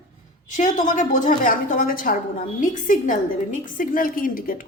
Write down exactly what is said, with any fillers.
সেও তোমাকে বোঝাবে আমি তোমাকে ছাড়বো না, মিক্স সিগন্যাল দেবে। মিক্স সিগন্যাল কি ইন্ডিকেট